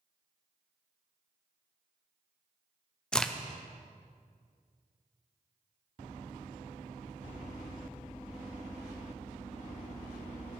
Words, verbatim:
(no speech)